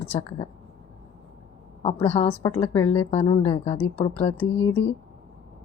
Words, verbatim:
చక్కగా. అప్పుడు హాస్పిటల్కి వెళ్ళే పని ఉండేది కాదు. ఇప్పుడు ప్రతిదీ